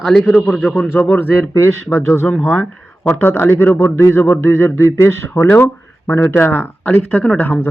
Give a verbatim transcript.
আলিফের উপর যখন জবর জের পেশ বা জজম হয়, অর্থাৎ আলিফের উপর দুই জবর দুই জের দুই পেশ হলেও মানে ওটা আলিফ থাকে না, ওটা হামজা